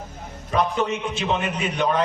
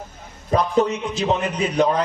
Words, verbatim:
প্রাত্যহিক জীবনের যে লড়াই